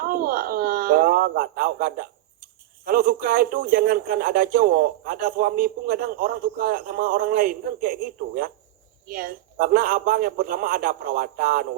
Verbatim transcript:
lah. Nggak tahu kadang. Kalau suka itu jangankan ada cowok, ada suami pun kadang orang suka sama orang lain kan kayak gitu ya. Yes. Karena abang yang pertama ada perawatan.